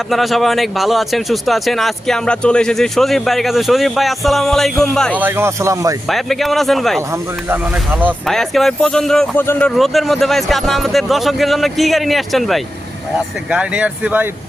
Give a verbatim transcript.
আপনারা সবাই অনেক ভালো আছেন, সুস্থ আছেন। আজকে আমরা চলে এসেছি সজীব ভাইয়ের কাছে। সজীব ভাই, আসসালামু আলাইকুম ভাই। ওয়ালাইকুম আসসালাম ভাই। ভাই আপনি কেমন আছেন ভাই? আলহামদুলিল্লাহ আমি অনেক ভালো আছি ভাই। আজকে ভাই প্রচন্ড প্রচন্ড রোদের মধ্যে ভাই আজকে আপনি আমাদের দর্শকদের জন্য কি গাড়ি নিয়ে আসছেন ভাই? ভাই আজকে গাড়ি নিয়ে আসছি ভাই